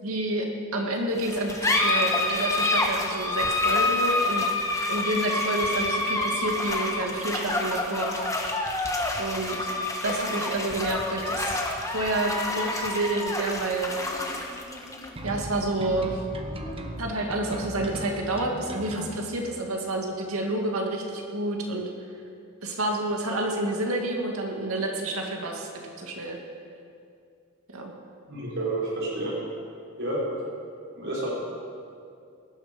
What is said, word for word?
Die, am Ende ging es einfach so um sechs Folgen und in den sechs Folgen ist dann nicht so viel passiert wie in den kleinen vier Staffeln davor. Und das hat mich also genervt, weil ich das vorher so gesehen habe, weil ja, es war so, hat halt alles auch so seine Zeit gedauert, bis irgendwie was passiert ist, aber es waren so, die Dialoge waren richtig gut und es war so, es hat alles irgendwie Sinn ergeben und dann in der letzten Staffel war es einfach zu schnell. Ja. Okay, ich verstehe. Ja, besser.